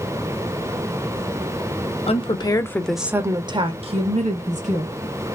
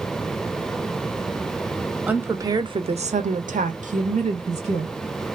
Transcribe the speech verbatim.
Unprepared for this sudden attack, he admitted his guilt.